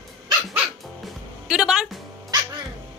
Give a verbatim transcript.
Do the bark.